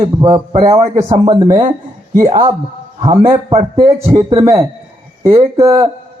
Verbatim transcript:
पर्यावरण के संबंध में कि अब हमें प्रत्येक क्षेत्र में एक